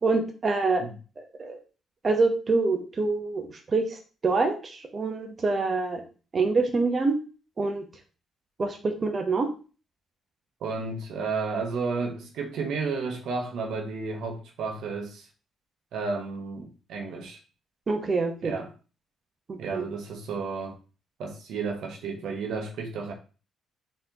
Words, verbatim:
Und äh, also du, du sprichst Deutsch und äh, Englisch, nehme ich an. Und was spricht man dort noch? Und äh, also es gibt hier mehrere Sprachen, aber die Hauptsprache ist ähm, Englisch. Okay, okay, Ja, ja, okay. also das ist so, was jeder versteht, weil jeder spricht auch